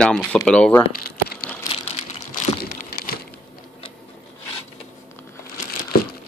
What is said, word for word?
Now I'm going to flip it over.